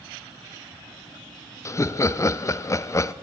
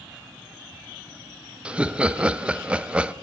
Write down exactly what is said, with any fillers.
(no speech)